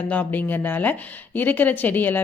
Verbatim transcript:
இருந்தோம் அப்படிங்கறனால இருக்கிற செடி எல்லாம்